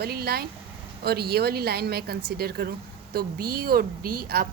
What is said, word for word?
वाली लाइन और ये वाली लाइन मैं कंसिडर करूँ तो बी और डी आप